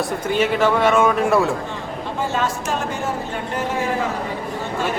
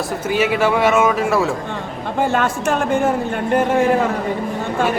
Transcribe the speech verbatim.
Three ഒക്കെ ഉണ്ടാവുമ്പോൾ വേറെ ഓൾറെഡി ഉണ്ടാവുമല്ലോ. അപ്പോൾ ലാസ്റ്റത്തെ ആളുടെ പേര് പറഞ്ഞില്ല, രണ്ടുപേരുടെ പേര് പറഞ്ഞത്.